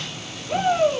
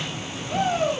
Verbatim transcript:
(no speech)